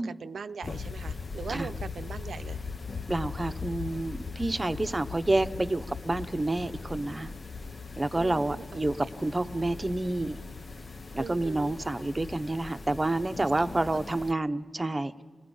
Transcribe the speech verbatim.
กันเป็นบ้านใหญ่ใช่ไหมคะ? หรือว่าค่รวะ มกันเป็นบ้านใหญ่เลย? เปล่าค่ะ คุณพี่ชายพี่สาวเขาแยกไปอยู่กับบ้านคุณแม่อีกคนนะคะ แล้วก็เราอะอยู่กับคุณพ่อคุณแม่ที่นี่ แลอ้ืวก็มีน้องม สาวอยู่ด้วยกันเนี่ยแหละค่ะ แต่ว่าเนื่องจากว่าพอเราทำงาน ใช่